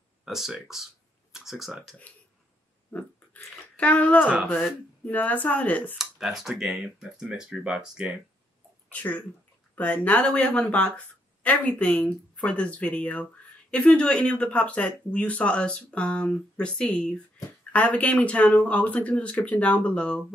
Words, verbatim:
a six. Six out of ten. Kind of low, Tough. But, you know, that's how it is. That's the game. That's the mystery box game. True. But now that we have unboxed everything for this video, if you enjoy any of the pops that you saw us um, receive, I have a gaming channel, always linked in the description down below.